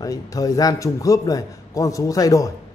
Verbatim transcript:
Đấy, thời gian trùng khớp này, con số thay đổi.